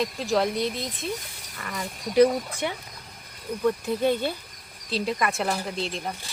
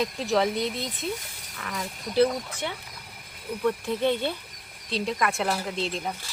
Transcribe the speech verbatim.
একটু জল দিয়ে দিয়েছি আর ফুটে উঠছে, উপর থেকে এই যে তিনটে কাঁচা লঙ্কা দিয়ে দিলাম।